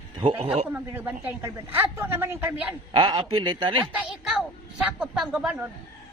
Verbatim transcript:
Kaya ako man ginabantay yung kalbiyan. Ato naman yung kalbiyan. Ah, apil ito ni. Basta ikaw, sakop pang gabanon.